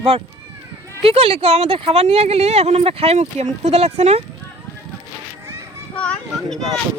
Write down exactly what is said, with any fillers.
বল কি করলি ক আমাদের খাবার নিয়ে গেলি এখন আমরা খাইমু কি আমার ক্ষুধা লাগছে না